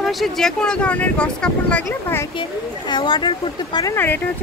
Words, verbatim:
পাশে যে কোনো ধরনের গস কাপড় লাগলে ভাইয়াকে অর্ডার করতে পারেন। আর এটা হচ্ছে